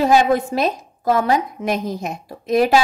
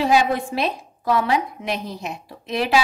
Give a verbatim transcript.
जो है वो इसमें कॉमन नहीं है, तो एट